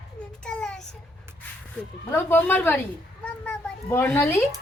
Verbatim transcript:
বলো বম্মার বাড়ি বর্ণালী